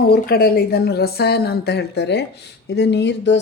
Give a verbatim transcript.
ಊರ ಕಡೆಯಲ್ಲಿ ಇದನ್ನು ರಸಾಯನ ಅಂತ ಹೇಳ್ತಾರೆ. ಇದು ನೀರು ದೋಸೆ